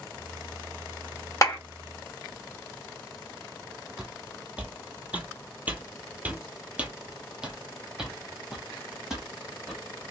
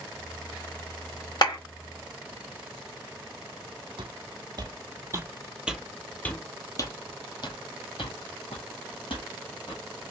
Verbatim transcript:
(no speech)